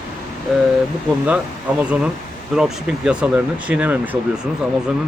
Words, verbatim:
e, bu konuda Amazon'un dropshipping yasalarını çiğnememiş oluyorsunuz. Amazon'un